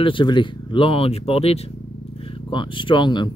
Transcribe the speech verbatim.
Relatively large bodied, quite strong and